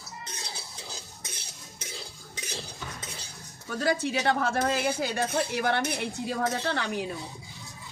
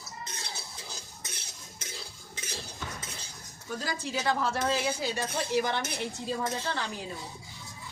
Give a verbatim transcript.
বন্ধুরা চিড়েটা ভাজা হয়ে গেছে, এই দেখো এবার আমি এই চিড়ে ভাজাটা নামিয়ে নেব।